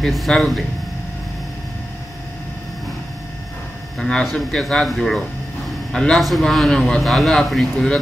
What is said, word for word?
कि सर्द तनासुब के साथ जोड़ो। अल्लाह सुब्हानहू व तआला अपनी कुदरत